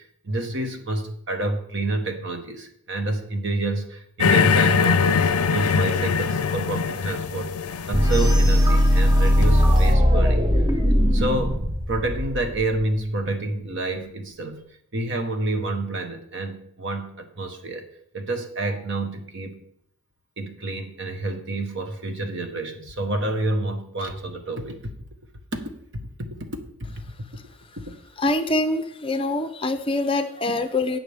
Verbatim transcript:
Industries must adopt cleaner technologies, and as individuals, we can plan routes, use bicycles for public transport, conserve energy, and reduce waste burning. So, protecting the air means protecting life itself. We have only one planet and one atmosphere. Let us act now to keep it clean and healthy for future generations. So, what are your more points on the topic? I think, you know, I feel that air pollution